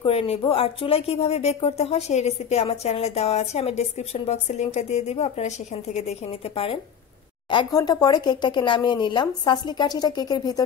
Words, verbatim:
করে নিব। আর চুলায় কিভাবে বেক করতে হয় সেই রেসিপি আমার চ্যানেলে দেওয়া আছে, আমি ডেসক্রিপশন বক্সে লিংকটা দিয়ে দিব, আপনারা সেখান থেকে দেখে নিতে পারেন। এক ঘন্টা পরে কেকটাকে নামিয়ে নিলাম। সাসলি কাঠিটা কেকের ভিতর